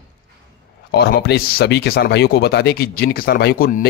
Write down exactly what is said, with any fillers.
और हम अपने सभी किसान भाइयों को बता दें कि जिन किसान भाइयों को